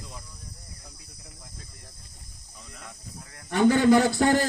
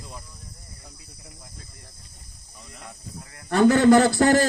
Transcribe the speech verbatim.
అందరూ మరొకసారి